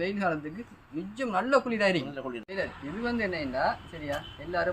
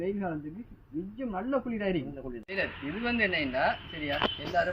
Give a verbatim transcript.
வெயில் காலத்துக்கு நிச்சயம் நல்ல குளிராக இருக்கும். இது வந்து என்னன்னா சரியா எல்லாரும்